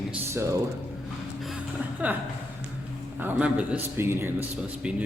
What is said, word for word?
So, I don't remember this being in here. This is supposed to be new.